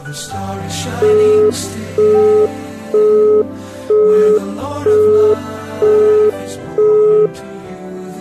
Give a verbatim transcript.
The star is shining still, where the Lord of life is born to you.